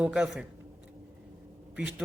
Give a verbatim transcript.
আছে পিস্টন